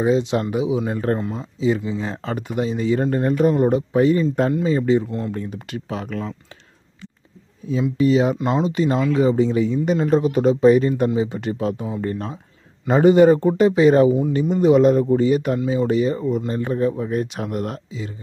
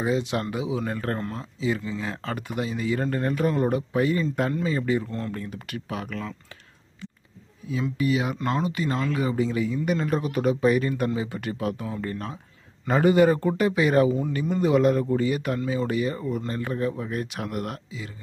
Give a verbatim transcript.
வகையை சார்ந்த ஒரு நெல் ரகமாக இருக்குங்க. அடுத்ததான் இந்த இரண்டு நெல் ரகங்களோட பயிரின் தன்மை எப்படி இருக்கும் அப்படிங்கிறத பற்றி பார்க்கலாம். எம்பிஆர் நானூற்றி நான்கு அப்படிங்கிற இந்த நெல் ரகத்தோட பயிரின் தன்மை பற்றி பார்த்தோம் அப்படின்னா, நடுதர குட்டை பயிராகவும் நிமிர்ந்து வளரக்கூடிய தன்மையுடைய ஒரு நெல் ரக வகையை சார்ந்ததாக இருக்குது.